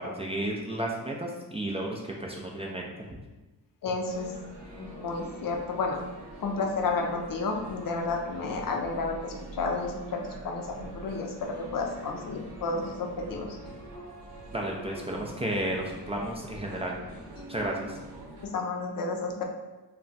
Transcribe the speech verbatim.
Conseguir las metas y logros que, pues, uno tiene en mente. Eso es muy cierto. Bueno, un placer hablar contigo. De verdad que me alegra haberte escuchado y escuchar tus planes a futuro y espero que puedas conseguir todos tus objetivos. Dale, pues, esperemos que nos cumplamos en general. Muchas gracias. Estamos desde ese aspecto.